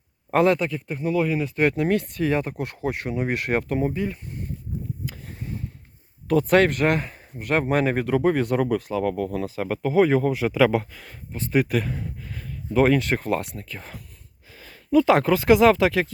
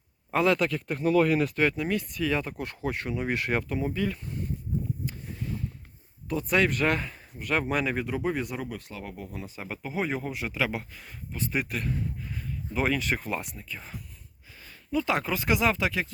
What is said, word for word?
Але так як технології не стоять на місці, я також хочу новіший автомобіль, то цей вже, вже в мене відробив і заробив, слава Богу, на себе. Того його вже треба пустити до інших власників. Ну так, розказав так, як